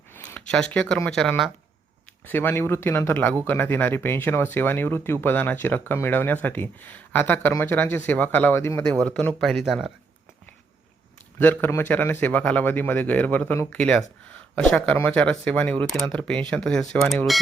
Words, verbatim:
शासकीय कर्मचाऱ्यांना सेवानिवृत्तीनंतर लागू करण्यात येणारी पेन्शन व सेवानिवृत्ती उपदानाची रक्कम मिळवण्यासाठी आता कर्मचाऱ्यांच्या सेवा कालावधीमध्ये वर्तणूक पाहिली जाणार. जर कर्मचाऱ्याने सेवा कालावधीमध्ये गैरवर्तणूक केल्यास अशा कर्मचाऱ्यास सेवानिवृत्तीनंतर पेन्शन तसेच सेवानिवृत्ती